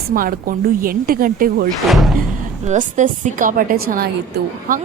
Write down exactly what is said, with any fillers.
ಮಾಡಿಕೊಂಡು ಎಂಟು ಗಂಟೆಗೆ ಹೊರಟು. ರಸ್ತೆ ಸಿಕ್ಕಾಪಟ್ಟೆ ಚೆನ್ನಾಗಿತ್ತು. ಹಂಗೆ